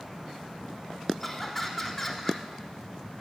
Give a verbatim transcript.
(no speech)